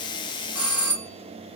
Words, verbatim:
(no speech)